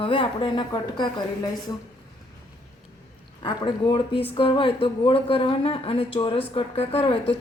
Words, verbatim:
હવે આપણે એના કટકા કરી લઈશું. આપણે ગોળ પીસ કરવા હોય તો ગોળ કરવાના અને ચોરસ કટકા કરવા હોય તો